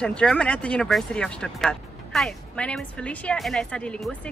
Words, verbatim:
and German at the University of Stuttgart. Hi, my name is Felicia and I study linguistics